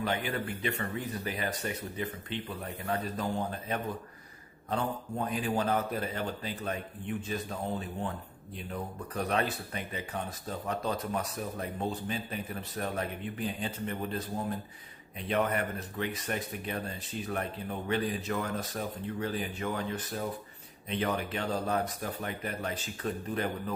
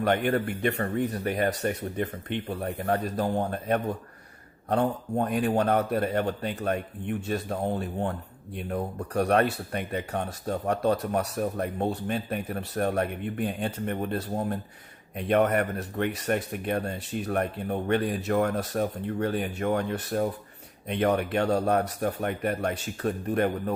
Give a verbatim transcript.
Like, it'll be different reasons they have sex with different people. Like, and I just don't want to ever, I don't want anyone out there to ever think like you just the only one, you know, because I used to think that kind of stuff. I thought to myself, like most men think to themselves, like if you being intimate with this woman and y'all having this great sex together and she's like, you know, really enjoying herself and you really enjoying yourself and y'all together a lot and stuff like that, like she couldn't do that with no